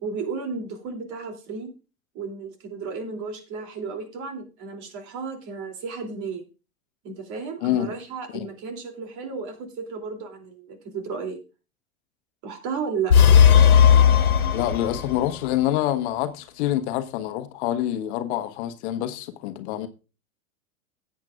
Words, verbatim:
وبيقولوا إن الدخول بتاعها free وإن الكاتدرائية من جوّه شكلها حلو أوي، طبعًا أنا مش رايحاها كسياحة دينية، أنت فاهم؟ أنا إمم، رايحة إمم. المكان شكله حلو وآخد فكرة برضه عن الكاتدرائية. رُحتها والّا لأ؟ لأ، للأسف ما رُحتش لإن أنا ما قعدتش كتير، أنتِ عارفة أنا رُحت حوالي أربع أو خمس أيام بس، كنت باعمل